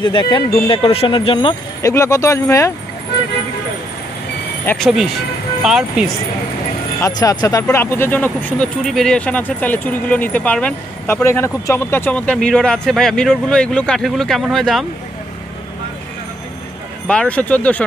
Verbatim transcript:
যে দেখেন রুম ডেকোরেশনের জন্য এগুলো কত আসবে ভাইয়া? একশো বিশ পার পিস। আচ্ছা আচ্ছা, তারপরে আপুদের জন্য খুব সুন্দর চুড়ি ভেরিয়েশন আছে, তাহলে চুড়িগুলো নিতে পারবেন। তারপরে এখানে খুব চমৎকার চমৎকার মিরর আছে ভাইয়া। মিররগুলো এগুলো কাঠেরগুলো কেমন হয় দাম? বারোশো চোদ্দোশো